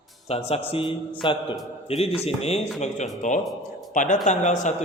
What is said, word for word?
transaksi satu. Jadi di sini sebagai contoh, pada tanggal satu